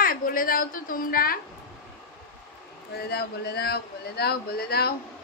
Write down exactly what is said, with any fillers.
বলে দাও তো তোমরা, বলে দাও বলে দাও বলে দাও বলে দাও।